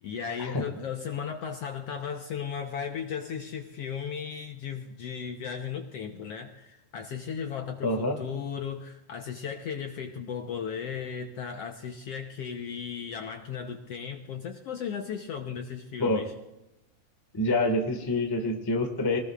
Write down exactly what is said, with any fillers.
E aí, a semana passada eu tava assim numa vibe de assistir filme de, de viagem no tempo, né? Assisti De Volta para o Aham. Futuro, assisti aquele Efeito Borboleta, assisti aquele A Máquina do Tempo. Não sei se você já assistiu algum desses filmes. Pô, já, já assisti, já assisti os três.